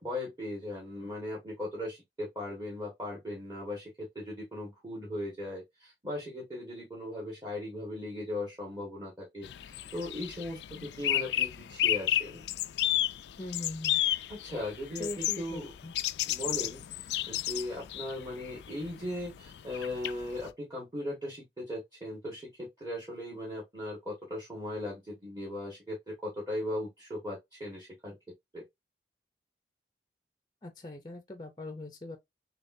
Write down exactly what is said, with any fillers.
ভয় পেয়ে যান। মানে আপনি কতটা শিখতে পারবেন বা পারবেন না, বা সেক্ষেত্রে যদি কোনো ভুল হয়ে যায়, বা সেক্ষেত্রে যদি কোনোভাবে শারীরিকভাবে লেগে যাওয়ার সম্ভাবনা থাকে। তো এই সমস্ত থেকে মানে আপনি পিছিয়ে আসেন। হুম, হুম, হুম। আচ্ছা, যদি এটা আপনি একটু ঠিকই বলেছেন। বলেন যে আপনার মানে এই যে অ্যা আপনি কম্পিউটারটা শিখতে চাচ্ছেন, তো সেক্ষেত্রে আসলেই মানে আপনার কতটা সময় লাগছে দিনে, বা সেক্ষেত্রে কতটাই বা উৎস পাচ্ছেন শেখার ক্ষেত্রে? আচ্ছা, এখানে একটা ব্যাপার হয়েছে।